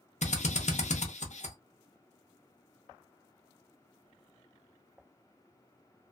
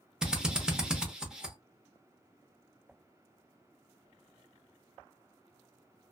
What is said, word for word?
(no speech)